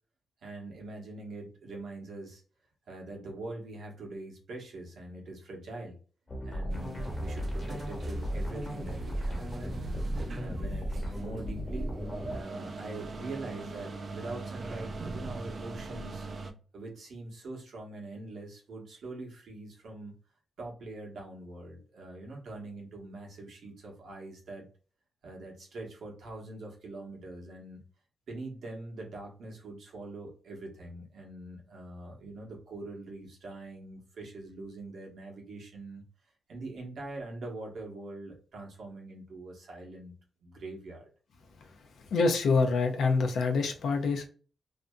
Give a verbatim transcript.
And imagining it reminds us uh, that the world we have today is precious and it is fragile, and we should protect it with everything that we have. But uh, when I think more deeply, uh, I realize that without sunlight, even our oceans, which seem so strong and endless, would slowly freeze from top layer downward, uh, you know, turning into massive sheets of ice that uh, that stretch for thousands of kilometers. And beneath them, the darkness would swallow everything, and uh, you know, the coral reefs dying, fishes losing their navigation, and the entire underwater world transforming into a silent graveyard. Yes, you are right. And the saddest part is